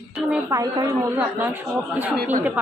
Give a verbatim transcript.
এখানে পাইকারি মূল্যে আপনারা সব কিছু কিনতে পারেন।